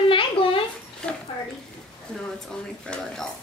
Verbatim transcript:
Am I going to a party? No, it's only for the adults.